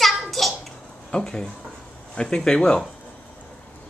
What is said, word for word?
chocolate cake. Okay. I think they will.